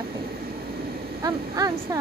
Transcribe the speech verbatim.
I'm, I'm sorry.